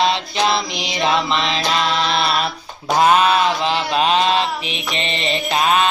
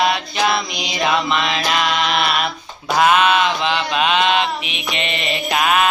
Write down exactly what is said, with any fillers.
लक्ष्मी रमणा भाव भक्ति के का